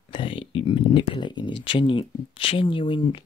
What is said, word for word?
they're manipulating is genu genuine